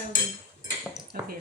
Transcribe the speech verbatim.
Okay.